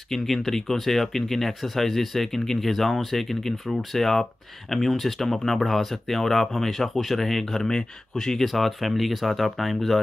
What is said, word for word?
किन किन तरीक़ों से आप, किन किन एक्सरसाइज से, किन किन ग़िज़ाओं से, किन किन फ्रूट से आप इम्यून सिस्टम अपना बढ़ा सकते हैं और आप हमेशा खुश रहें, घर में खुशी के साथ फैमिली के साथ आप टाइम गुजार